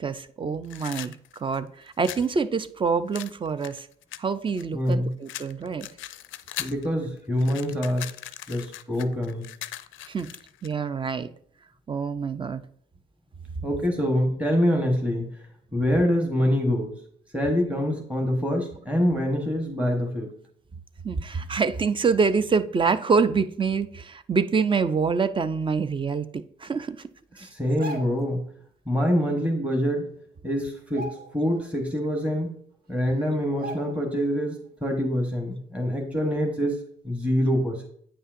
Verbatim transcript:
Yes. Oh my God. I think so. It is problem for us how we look at the Hmm. people, right? Because humans are just broken. You're right. Oh my God. Okay, so tell me honestly, where does money goes? Salary comes on the first and vanishes by the fifth. I think so. There is a black hole between between my wallet and my reality. Same bro. My monthly budget is fixed food sixty percent, random emotional purchases thirty percent, and actual needs is zero percent.